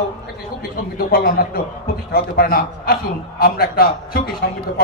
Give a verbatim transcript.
একটি সুখী সমৃদ্ধ কল্যাণ রাষ্ট্র প্রতিষ্ঠা হতে পারে না। আসুন আমরা একটা সুখী সমৃদ্ধ